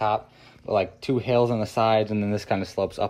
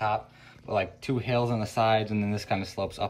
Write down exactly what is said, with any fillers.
top, but like two hills on the sides, and then this kind of slopes up